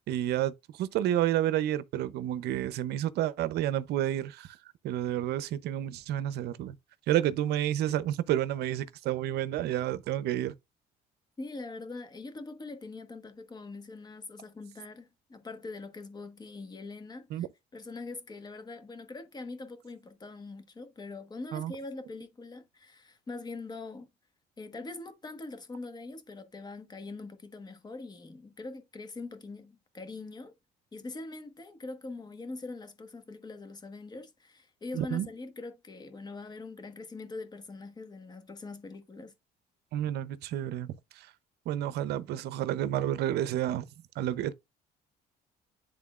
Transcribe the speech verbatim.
Y ya justo le iba a ir a ver ayer, pero como que se me hizo tarde, ya no pude ir. Pero de verdad sí tengo muchas ganas de verla. Y ahora que tú me dices, una peruana me dice que está muy buena, ya tengo que ir. Sí, la verdad, eh, yo tampoco le tenía tanta fe como mencionas, o sea, juntar, aparte de lo que es Bucky y Yelena, Mm. personajes que la verdad, bueno, creo que a mí tampoco me importaban mucho, pero cuando una vez que Ah, llevas la película, vas viendo, eh, tal vez no tanto el trasfondo de ellos, pero te van cayendo un poquito mejor y creo que crece un poquito cariño. Y especialmente, creo como ya anunciaron las próximas películas de los Avengers, ellos van a ujú. salir, creo que, bueno, va a haber un gran crecimiento de personajes en las próximas películas. Mira, qué chévere. Bueno, ojalá, pues ojalá que Marvel regrese a, a lo que